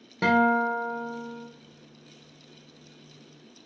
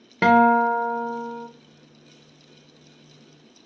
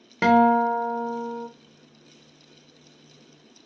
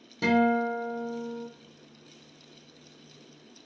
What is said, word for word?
(no speech)